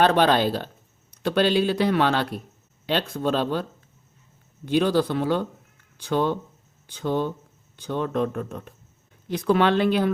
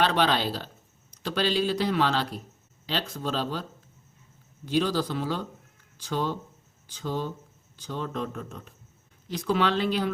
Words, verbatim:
बार बार आएगा। तो पहले लिख लेते हैं माना कि x बराबर जीरो दशमलव छः छः छः डॉट डॉट डॉट, इसको मान लेंगे हम